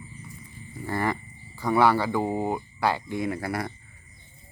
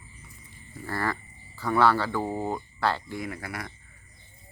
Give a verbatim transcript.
นะฮะข้างล่างก็ดูแตกดีเหมือนกันนะ